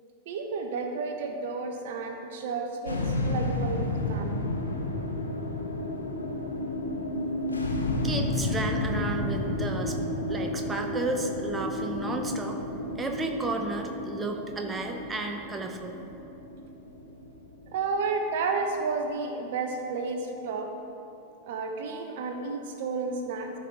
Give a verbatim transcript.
People decorated doors and shared space like one big family. Kids ran around with the sp- like sparkles, laughing non-stop. Every corner looked alive and colorful. Our terrace was the best place to talk, uh, dream, and eat stolen snacks.